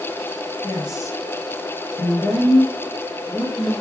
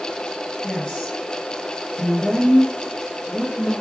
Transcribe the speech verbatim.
Yes. And then what